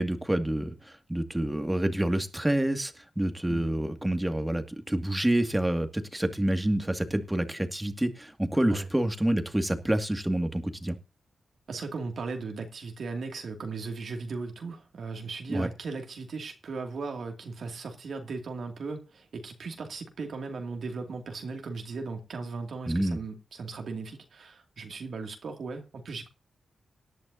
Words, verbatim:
de quoi? De de te réduire le stress, de te comment dire? Voilà, te te bouger, faire, heu, peut-être que ça t'imagine enfin, ça t'aide pour la créativité. En quoi le Ouais. sport, justement, il a trouvé sa place, justement, dans ton quotidien? Ah, c'est vrai comme on parlait de d'activités annexes, heu, comme les jeux jeux vidéo et tout, heu, je me suis dit: «Ah, Ouais. quelle activité je peux avoir, heu, qui me fasse sortir, détendre un peu et qui puisse participer quand même à mon développement personnel?» comme je disais dans quinze vingt ans, est-ce que ça Mmh. me ça me sera bénéfique? Je me suis dit: «Bah, le sport, ouais». En plus, j'ai